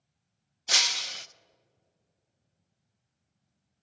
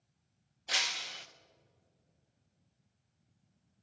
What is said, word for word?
(no speech)